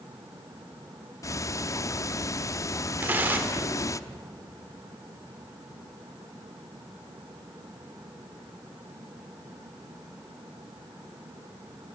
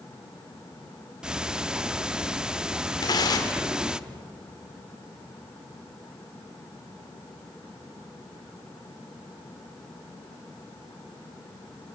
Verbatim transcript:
(no speech)